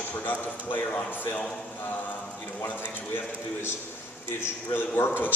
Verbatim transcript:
productive player on film. Um, you know, one of the things we have to do is is really work to